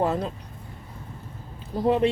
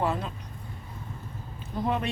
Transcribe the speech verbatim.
Ano? Nakuha ba